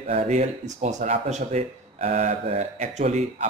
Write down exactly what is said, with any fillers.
real sponsor আপনার সাথে actually